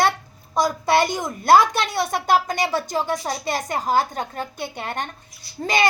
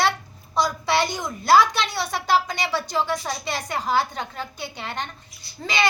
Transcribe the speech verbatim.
और पहली औलाद का नहीं हो सकता। अपने बच्चों के सर पे ऐसे हाथ रख रख के कह रहा ना मैं